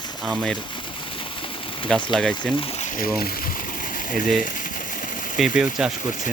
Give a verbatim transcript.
আমের গাছ লাগাইছেন এবং এই যে পেঁপেও চাষ করছেন।